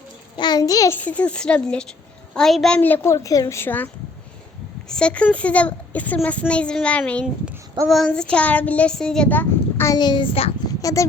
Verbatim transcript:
Yani direkt sizi ısırabilir. Ay ben bile korkuyorum şu an. Sakın size ısırmasına izin vermeyin. Babanızı çağırabilirsiniz ya da annenizden. Ya da